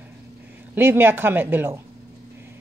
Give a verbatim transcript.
Leave me a comment below.